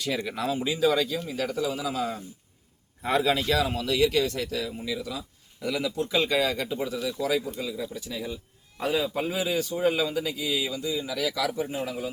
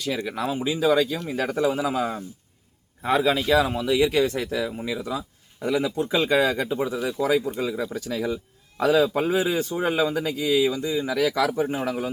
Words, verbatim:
விஷயம் இருக்குது. நாம் முடிந்த வரைக்கும் இந்த இடத்துல வந்து நம்ம ஆர்கானிக்காக நம்ம வந்து இயற்கை விவசாயத்தை முன்னிறுத்துகிறோம். அதில் இந்த புற்கள் க கட்டுப்படுத்துறது, கோரை புற்கள் இருக்கிற பிரச்சனைகள், அதில் பல்வேறு சூழலில் வந்து இன்றைக்கி வந்து நிறைய கார்ப்பரேட் நிறுவனங்கள் வந்து